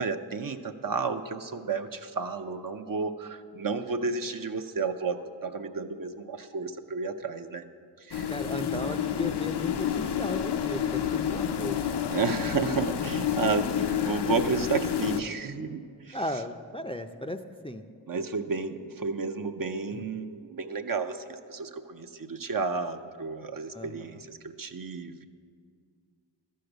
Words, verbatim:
"Olha, tenta, tal, o que eu souber eu te falo, não vou não vou desistir de você", ela falou estava me dando mesmo uma força pra eu ir atrás, né. Cara, então ela devia ver muito potencial em você, porque é tudo na força. Ah, vou vou acreditar que sim. Ah, parece, parece que sim. Mas foi bem foi mesmo bem bem legal, assim, as pessoas que eu conheci do teatro, as Aham. experiências que eu tive.